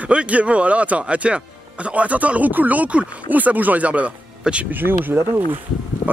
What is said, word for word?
Ok, bon, alors attends, ah, tiens. Attends, attends, attends, le roue coule, le roue coule. Oh, ça bouge dans les arbres là-bas. En fait, je vais où? Je vais là-bas ou...